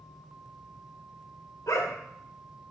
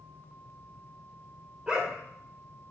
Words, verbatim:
(no speech)